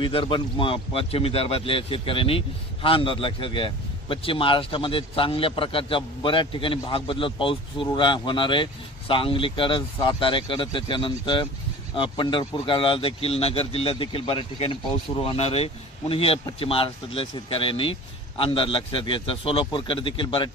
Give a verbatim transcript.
विदर्भ पश्चिम विदर्भातल्या शेतकऱ्यांनी हा अंदाज लक्षात घ्या। पश्चिम महाराष्ट्रामध्ये चांगल्या प्रकारच्या बऱ्याच ठिकाणी भाग बदलत पाऊस सुरू होणार आहे। सांगलीकडे, साताऱ्याकडे, त्याच्यानंतर पंढरपूरकडे देखील, नगर जिल्ह्यात देखील बऱ्याच ठिकाणी पाऊस सुरू होणार आहे। म्हणून ही पश्चिम महाराष्ट्रातल्या शेतकऱ्यांनी अंदाज लक्षात घ्यायचा। सोलापूरकडे देखील बऱ्याच